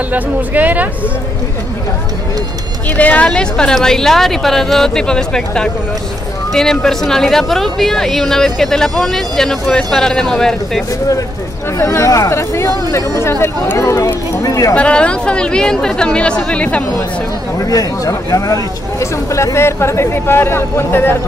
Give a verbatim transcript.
Las musgueras, ideales para bailar y para todo tipo de espectáculos. Tienen personalidad propia y una vez que te la pones ya no puedes parar de moverte. Vamos a hacer una demostración de cómo se hace el vientre. Para la danza del vientre también las utilizan mucho. Muy bien, ya, ya me lo ha dicho. Es un placer participar en el Puente de Arte.